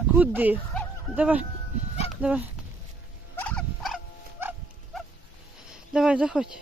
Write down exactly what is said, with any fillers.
Куди? Давай, давай. Давай, заходь.